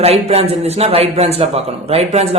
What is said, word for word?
Right branch இருந்துச்சுன்னா right பிரான்ச்ல பார்க்கணும். Right பிரான்ச்ல